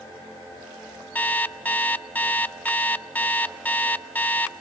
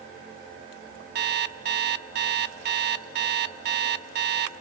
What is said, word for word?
(no speech)